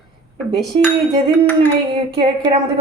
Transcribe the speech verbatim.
বেশি যেদিন এই কেরামতি